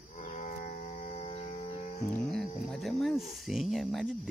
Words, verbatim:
Hum, a comadre é mansinha, é mais de Deus.